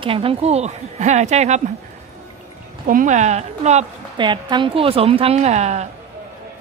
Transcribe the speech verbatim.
แข่งทั้งคู่ใช่ครับผมรอบแปดทั้งคู่สมทั้ง